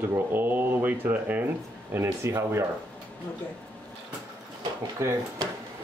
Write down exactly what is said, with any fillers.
To go all the way to the end and then see how we are. Okay. Okay.